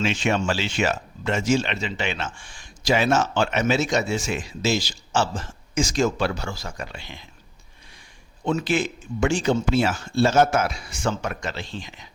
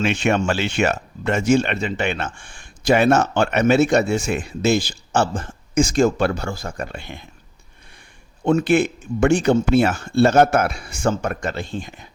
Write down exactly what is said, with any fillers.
Indonesia, Malaysia, Brazil, Argentina, China और America जैसे देश अब इसके ऊपर भरोसा कर रहे हैं। उनके बड़ी कंपनियां लगातार संपर्क कर रही हैं।